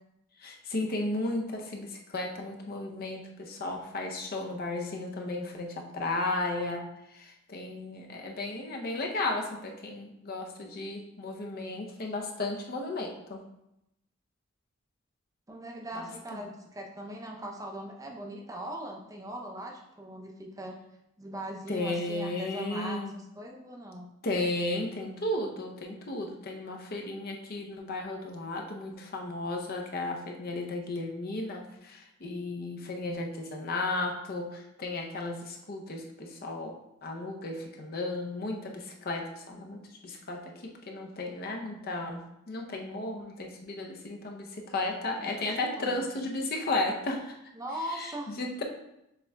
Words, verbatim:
Sim, tem muita assim, bicicleta, muito movimento, o pessoal faz show no barzinho também em frente à praia. Tem, é bem, é bem legal, assim, para quem gosta de movimento, tem bastante movimento. Não deve dar assim para andar de Bastante. bicicleta também, né? Um calçadão. É bonita a orla? Tem orla lá, tipo, onde fica os barzinhos assim, artesanatos, Tem, essas coisas ou não? tem, tem tudo, tem tudo. Tem uma feirinha aqui no bairro do lado, muito famosa, que é a feirinha ali da Guilhermina, e feirinha de artesanato, tem aquelas scooters que o pessoal aluga e fica andando, muita bicicleta, o pessoal anda muito de bicicleta aqui, porque não tem, né, muita, não tem morro, não tem subida descida, então bicicleta, é, tem até trânsito de bicicleta. Nossa, De